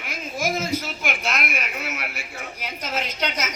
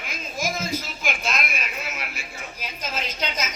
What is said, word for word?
ಹೋಗ್ಲಿಕ್ಕೆ ಸ್ವಲ್ಪ ದಾರಿ ಅಗಲ ಮಾಡ್ಲಿಕ್ಕೆ ಎಂತ ಬರ ಇಷ್ಟ